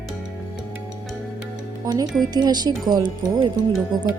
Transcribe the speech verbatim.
অনেক ঐতিহাসিক গল্প এবং লোককথা